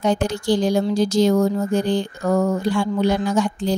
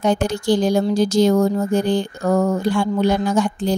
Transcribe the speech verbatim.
काहीतरी केलेलं म्हणजे जेवण वगैरे लहान मुलांना घातलेलं